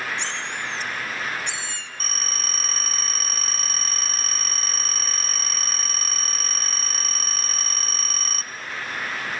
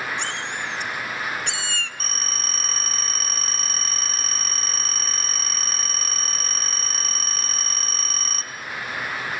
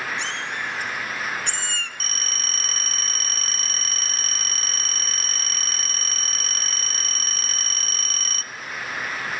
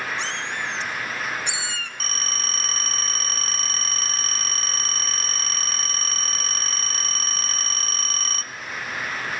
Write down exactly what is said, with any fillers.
(no speech)